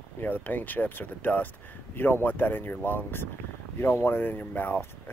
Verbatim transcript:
you know, the paint chips or the dust. You don't want that in your lungs. You don't want it in your mouth.